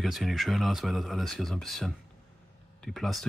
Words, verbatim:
Sieht jetzt hier nicht schön aus, weil das alles hier so ein bisschen die Plastik